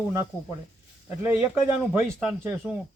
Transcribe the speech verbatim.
નાખવું પડે. એટલે એક જ આનું ભય સ્થાન છે શું